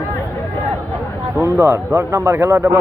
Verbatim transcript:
সুন্দর দশ নাম্বার খেলোয়াড়